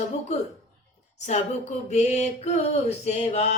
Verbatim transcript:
सबको सबको ಬೇಕು ಸೇವಾ